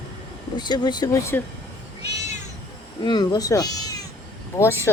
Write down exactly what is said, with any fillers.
বসো বসো বসো হুম বসো বসো